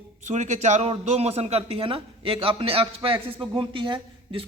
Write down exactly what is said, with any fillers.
सूर्य के चारों ओर दो मोशन करती है ना, एक अपने अक्ष पर एक्सिस पर घूमती है जिसको